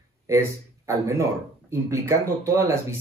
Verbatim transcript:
es al menor, implicando todas las visitas